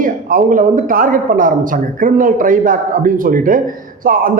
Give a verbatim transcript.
அவங்கள வந்து டார்கெட் பண்ண ஆரம்பித்தாங்க, கிரிமினல் ட்ரைபேக் அப்படின்னு சொல்லிட்டு. ஸோ அந்த